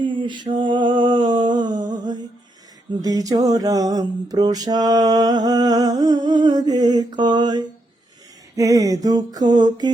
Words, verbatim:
দ্বিজরাম প্রসাদে কয় এ দুঃখ কি